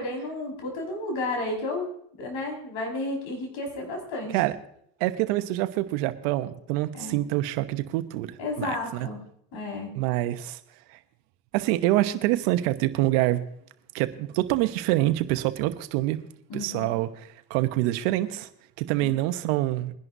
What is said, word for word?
cheguei num puta de um lugar aí que eu, né, vai me enriquecer bastante. Cara, é porque também se tu já foi pro Japão, tu não é. sinta o choque de cultura. Exato. Mais, né? É. Mas, assim, eu acho interessante, cara, tu ir pra um lugar que é totalmente diferente, o pessoal tem outro costume, o pessoal come comidas diferentes, que também não são